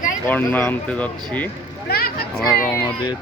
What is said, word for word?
বন্যা আনতে যাচ্ছি আমরা রওনা দিয়ে